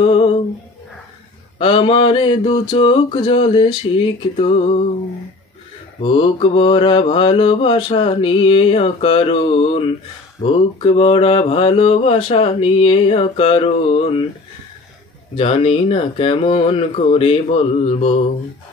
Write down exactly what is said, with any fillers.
আমারে দু চোখ জলে শিখতো বুক ভরা ভালোবাসা নিয়ে অকারণ, বুক ভরা ভালোবাসা নিয়ে অকারণ, জানি না কেমন করে বলবো।